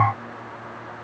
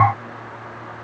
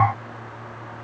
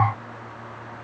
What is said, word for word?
(no speech)